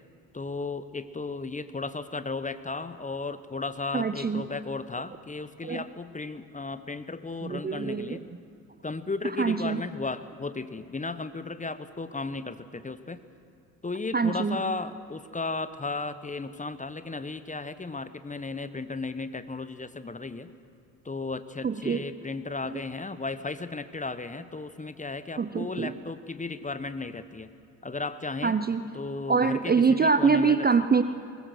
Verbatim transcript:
तो एक तो ये थोड़ा सा उसका ड्रॉबैक था, और थोड़ा सा हाँ जी। एक ड्रॉबैक और था कि उसके लिए आपको प्रिंट प्रिंटर को रन करने के लिए कंप्यूटर की हाँ जी। रिक्वायरमेंट हुआ होती थी। बिना कंप्यूटर के आप उसको काम नहीं कर सकते थे उस पर। तो ये हाँ थोड़ा जी। सा उसका था कि नुकसान था। लेकिन अभी क्या है कि मार्केट में नए नए प्रिंटर, नई नई टेक्नोलॉजी जैसे बढ़ रही है, तो अच्छे अच्छे ओके। प्रिंटर आ गए हैं, वाईफाई से कनेक्टेड आ गए हैं। तो उसमें क्या है कि ओके आपको ओके। लैपटॉप की भी रिक्वायरमेंट नहीं रहती है। अगर आप हाँ चाहें जी। तो घर और के ये किसी जो भी आपने कोने अभी में रख। कंपनी